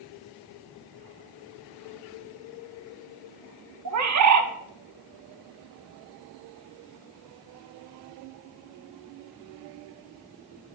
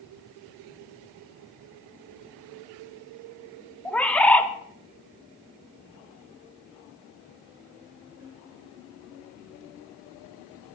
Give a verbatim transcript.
(no speech)